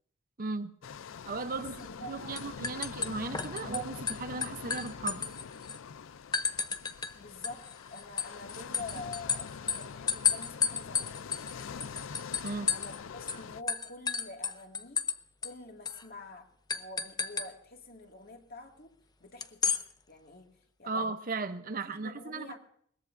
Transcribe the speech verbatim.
امم اوقات برضه بستخدمه في لعبه معينه ك- معينه كده، وامسك الحاجه اللي انا حاسه بيها بتحرك. بالظبط. انا انا ليا في مغني اسمه حمزه نمره. امم انا بحس ان هو كل اغانيه، كل ما اسمع هو بي هو تحس ان الاغنيه بتاعته بتحكي قصه. يعني ايه؟ يعني اه، فعلا انا في انا في حاسه ان انا الاغنيه